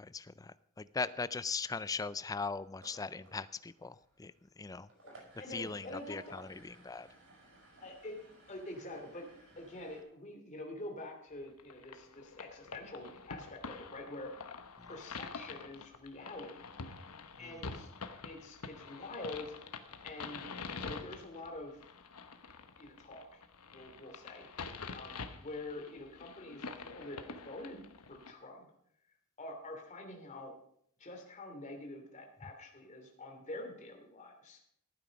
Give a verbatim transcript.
price for that. Like that, that just kind of shows how much that impacts people. The, you know, the feeling of the economy being bad. It, exactly, but again, it, we you know we go back to you know this this existential aspect of it, right? Where perception is reality, and it's it's, it's wild, and you know, there's a lot of you know talk, we'll, we'll say, um, where you know companies that voted for Trump are are finding out just how negative that actually is on their daily lives.